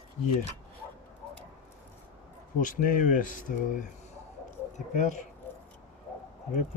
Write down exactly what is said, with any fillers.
Є. Поршневі виставили. Тепер випустимо.